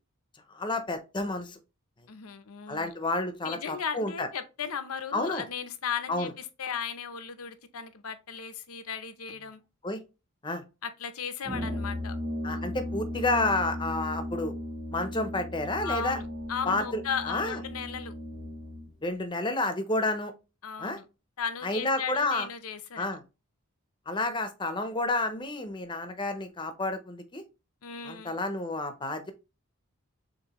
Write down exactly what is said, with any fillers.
చాలా పెద్ద మనసు. అది. హుహు. హ్మ్. అలాంటి వాళ్ళు చాలా నిజంగా అంటే తక్కువుంటారు. చెప్తే నమ్మరు. అవును. నేను స్నానం అవును. చేపిస్తే ఆయనే ఒళ్ళు తుడిచి తనకి బట్టలేసి రెడీ చేయడం. ఓయ్! ఆ! అట్లా చేసేవాడనమాట. ఆ! అంటే పూర్తిగా ఆహ్, అప్పుడు మంచం పట్టారా? లేదా అవును. అవును. బాత్రూ ఒక ఆ! ఆహ్, రెండు నెలలు. రెండు నెలలు అది కూడాను. ఆ! అవును. తను అయినా చేశాడు. కూడా నేను ఆ! చేశాను. అలాగా స్థలం గూడా అమ్మి మీ నాన్నగారిని కాపాడుకుందుకి హ్మ్. అంతలా నువ్వు ఆ బాధ్యత